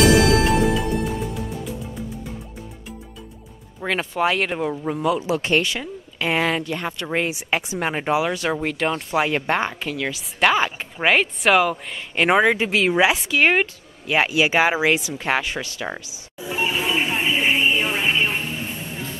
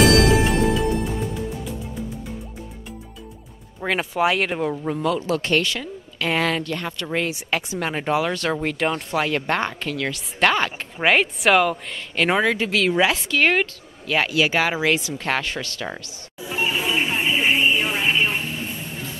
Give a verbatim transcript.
We're going to fly you to a remote location, and you have to raise X amount of dollars or we don't fly you back and you're stuck, right? So in order to be rescued, yeah, you got to raise some cash for stars.